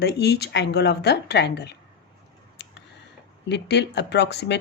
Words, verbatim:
the each angle of the triangle. Little approximate